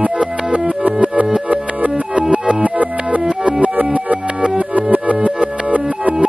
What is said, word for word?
(no speech)